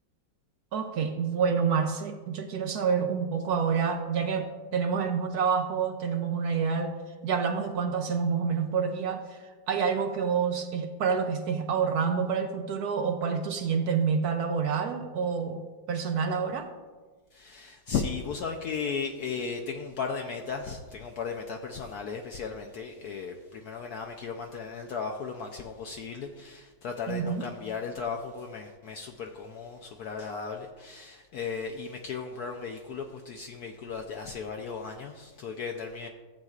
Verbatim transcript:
Ok, bueno, Marce, yo quiero saber un poco ahora, ya que tenemos el mismo trabajo, tenemos una idea, ya hablamos de cuánto hacemos más o menos por día. ¿Hay algo que vos, eh, para lo que estés ahorrando para el futuro o cuál es tu siguiente meta laboral o personal ahora? Sí, vos sabés que eh, tengo un par de metas, tengo un par de metas personales especialmente. Eh, primero que nada me quiero mantener en el trabajo lo máximo posible, tratar de no Ujú. cambiar el trabajo porque me, me es súper cómodo, súper agradable. Eh, y me quiero comprar un vehículo, pues estoy sin vehículo desde hace varios años. Tuve que vender mi